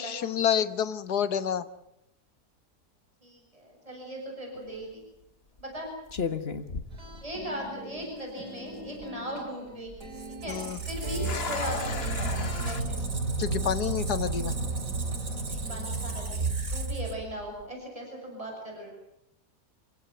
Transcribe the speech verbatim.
शिमला एकदम वर्ड है ना। ठीक है चल, ये तो तेरे को दे ही दी। बता। Shaving cream. एक आद एक नदी में एक नाव डूब गई, ठीक है, फिर भी कोई आदमी नहीं था क्योंकि पानी नहीं था नदी में। पानी था नदी में, तू भी है भाई नाव, ऐसे कैसे तुम बात कर रहे हो?